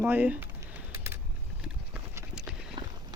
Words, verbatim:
має.